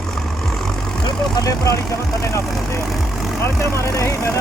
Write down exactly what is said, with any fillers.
ਬਿਲਕੁਲ ਥੱਲੇ ਪਰਾਲੀ ਜਮਾਂ ਥੱਲੇ ਨੱਪ ਦਿੰਦੇ ਆ। ਹਲਕੇ ਮਾਰੇ ਰਹੇ